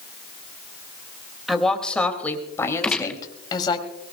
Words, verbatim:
I walked softly by instinct as I